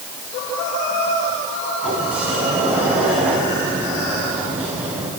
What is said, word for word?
(no speech)